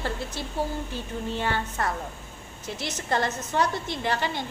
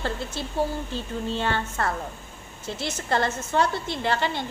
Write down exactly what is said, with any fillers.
berkecimpung di dunia salon. Jadi segala sesuatu tindakan yang